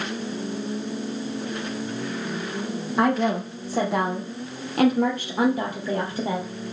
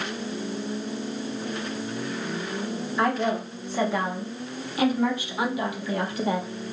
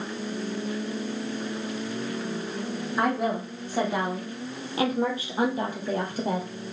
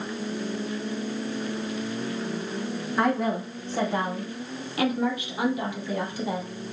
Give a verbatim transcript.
I will, said Dolly, and marched undauntedly off to bed.